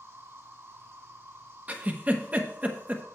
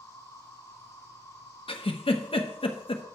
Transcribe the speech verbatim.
(no speech)